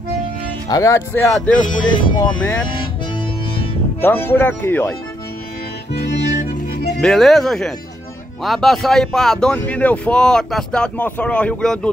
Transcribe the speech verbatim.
Agradecer a Deus por esse momento. Estamos por aqui, ó. Beleza, gente? Um abraço aí para Dona Pneu Forte, da cidade de Mossoró, Rio Grande do Sul.